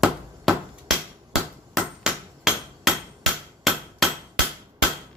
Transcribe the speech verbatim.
(no speech)